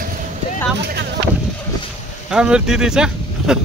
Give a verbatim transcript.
हाम्रो दिदी छ